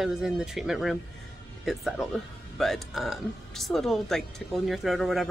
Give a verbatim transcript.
I was in the treatment room, it settled, but um, just a little like tickle in your throat or whatever.